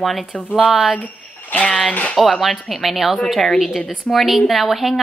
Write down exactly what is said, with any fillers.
wanted to vlog, and oh, I wanted to paint my nails, which I already did this morning. Then I will hang out